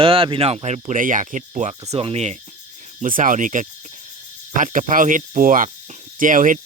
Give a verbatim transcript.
เออพี่น้องผู้ใดอยากเฮ็ดปวกช่วงนี้มื้อเช้านี่ก็ผัดกะเพราเฮ็ดปวกแจ่วเฮ็ด